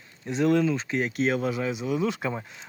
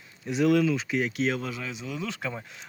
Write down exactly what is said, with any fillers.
зеленушки, які я вважаю зеленушками,